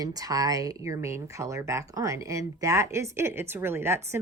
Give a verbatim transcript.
and tie your main color back on. And that is it. It's really that simple.